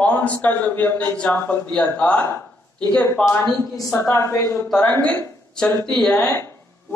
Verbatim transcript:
Pond's का जो भी हमने एग्जाम्पल दिया था, ठीक है, पानी की सतह पे जो तरंग चलती है